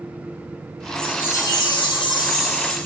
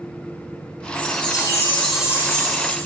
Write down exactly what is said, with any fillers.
(no speech)